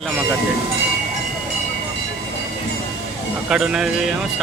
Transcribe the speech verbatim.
మాకు అక్కడ ఉన్నది ఏమో